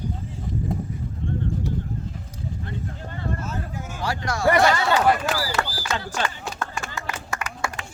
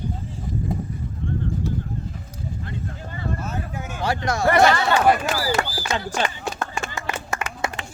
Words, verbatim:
ஆட்ரா